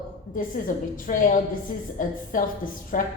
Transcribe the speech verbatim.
This is a betrayal. This is a self-destructive